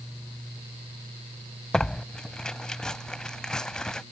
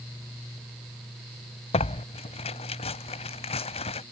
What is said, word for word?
(no speech)